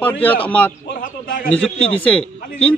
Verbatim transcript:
পৰ্যায়ত আমাক নিযুক্তি দিছে।